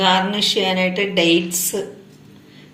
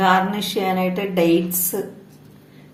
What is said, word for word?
garnish ചെയ്യാനായിട്ട് dates